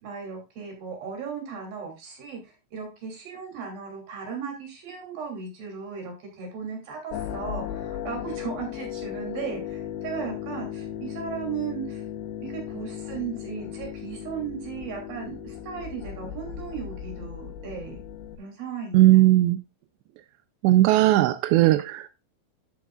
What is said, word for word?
막 이렇게 뭐 어려운 단어 없이 이렇게 쉬운 단어로 발음하기 쉬운 거 위주로 이렇게 대본을 짜 봤어."라고 저한테 주는데 제가 약간 '이 사람은 이게 보스인지 제 비서인지.' 약간 스타일이 제가 혼동이 오기도 네 그런 상황입니다. 음. 뭔가 그